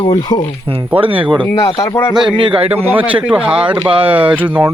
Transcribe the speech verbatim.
বলবো পড়েনি একবার না, তারপর এমনি গাড়িটা মনে হচ্ছে একটু হার্ড বা একটু